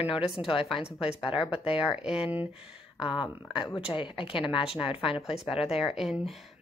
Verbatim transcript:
notice until I find someplace better, but they are in, um, which I, I can't imagine I would find a place better. They are in